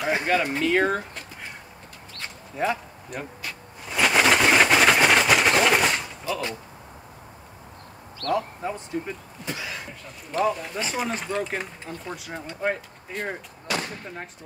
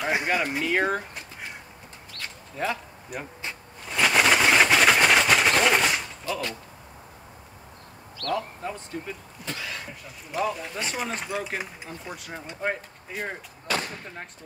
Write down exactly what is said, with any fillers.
All right, we got a mirror. Yeah? Yep. Oh. Uh-oh. Well, that was stupid. Well, this one is broken, unfortunately. All right, here, let's get the next one.